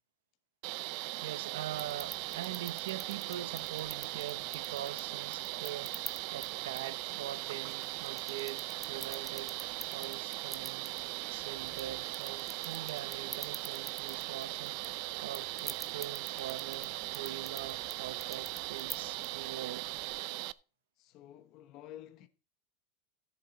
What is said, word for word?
Yes, uh, and here people support here because it's uh, uh, bad for them. Uh, their provided house, um, shelter, uh, food, and even cleanliness was a uh, preferred for uh, Florida of the Queen's War. So loyalty